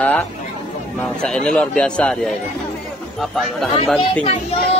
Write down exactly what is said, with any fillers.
Nah, ini luar biasa dia ini. Apa? Tahan banting.